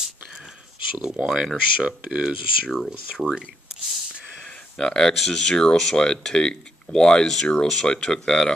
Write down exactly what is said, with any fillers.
So the y-intercept is zero, three. Now x is zero, so I had take y is zero, so I took that out.